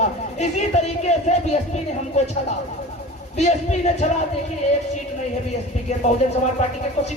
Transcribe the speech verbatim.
इसी तरीके से बीएसपी ने हमको छला बीएसपी ने छला देखिए एक सीट नहीं है बीएसपी के बहुजन समाज पार्टी के कुछ